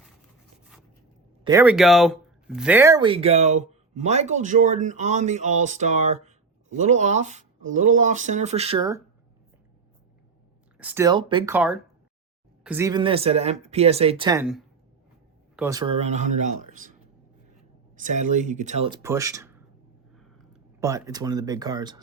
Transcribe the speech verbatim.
There we go. There we go. Michael Jordan on the All-Star. A little off. A little off center for sure. Still, big card. Because even this at a P S A ten goes for around one hundred dollars. Sadly, you could tell it's pushed. But it's one of the big cards.